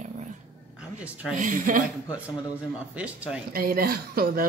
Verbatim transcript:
I'm just trying to see if I can put some of those in my fish tank. You know,